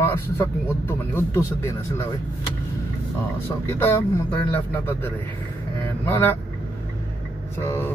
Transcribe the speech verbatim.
Sa kung udto man, udto sa din na sila eh. Uh, so kita mo turn left na ta dire. And mana. So